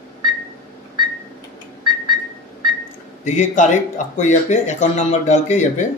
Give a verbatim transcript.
देखिए करेक्ट आपको यहाँ पे अकाउंट नंबर डाल के यहाँ पे